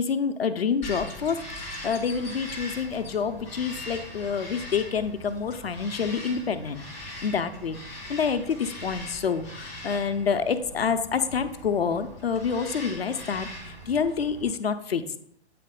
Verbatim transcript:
choosing a dream job, first uh, they will be choosing a job which is like uh, which they can become more financially independent in that way. And I agree this point. So and uh, it's as as times go on, uh, we also realize that reality is not fixed.